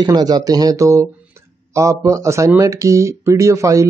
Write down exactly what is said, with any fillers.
देखना चाहते हैं तो आप असाइनमेंट की पीडीएफ फाइल